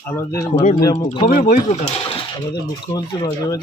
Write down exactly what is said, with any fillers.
আমাদের খুবই বই প্রকার আমাদের মুখ্যমন্ত্রী মাঝে মাঝে